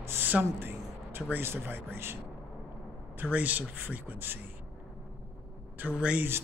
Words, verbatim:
something to raise their vibration, to raise their frequency, to raise